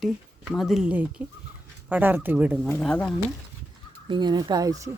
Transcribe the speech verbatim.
പൊട്ടി മതിലിലേക്ക് പടർത്തി വിടുന്നത്. അതാണ് ഇങ്ങനെ കായ്ച്ച്